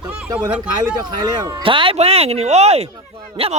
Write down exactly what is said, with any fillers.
เจ้าบ่ทันขายหรือเจ้าขายแล้วขายแพงนี่โอ้ย